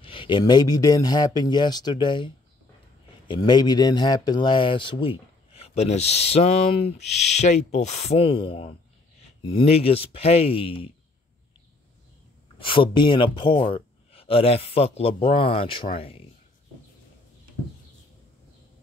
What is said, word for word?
It maybe didn't happen yesterday. It maybe didn't happen last week. But in some shape or form, niggas paid for being a part of that fuck LeBron train.